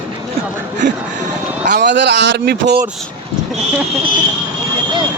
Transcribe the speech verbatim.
আমাদের army force.